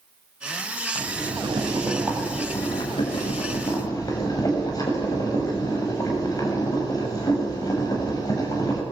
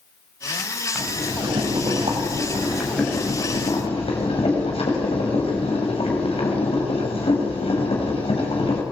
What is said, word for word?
(no speech)